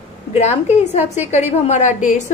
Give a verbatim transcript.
ग्राम के हिसाब से करीब हमारा डेढ़ सौ